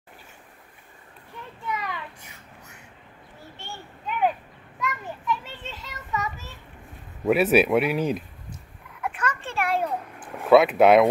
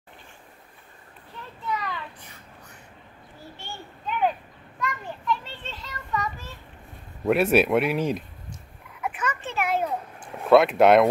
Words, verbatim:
Take that. Anything? David, Bobby, I made your hair, Bobby. What is it? What do you need? A crocodile. A crocodile?